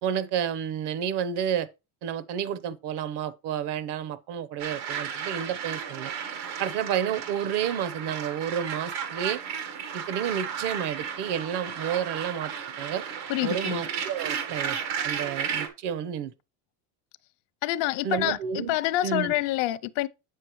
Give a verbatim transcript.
உனக்கு ம் நீ வந்து நம்ம தண்ணி குடித்தனம் போலாமா? போ வேண்டாம். நம்ம அப்பா, அம்மா கூடவே இருக்கலாம்ன்னு சொல்லிட்டு இந்த பையன் சொல்லல. கடைசியில பார்த்தீங்கன்னா, ஒரே மாசம் தாங்க. ஒரு மாசத்திலேயே இத்தனைக்கும் நிச்சயம் ஆயிடுச்சு. எல்லாம் மோதிரம்லாம் மாத்தி குடுத்தாங்க. புரியுது, ஒரு புரியுது. மாசத்திலேயே ஆயிடுச்சு. அந்த நிச்சயம் வந்து நின்று அதுதான். இப்ப இந்த நான் மாரி இப்ப அததான் ம். சொல்றேன்ல. இப்ப